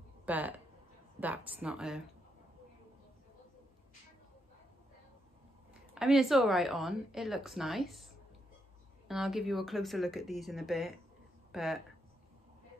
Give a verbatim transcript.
but that's not a... I mean, it's all right on. It looks nice. And I'll give you a closer look at these in a bit, but